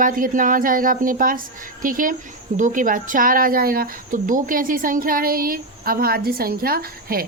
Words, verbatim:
बाद कितना आ जाएगा अपने पास, ठीक है, दो के बाद चार आ जाएगा। तो दो कैसी संख्या है, ये अभाज्य संख्या है।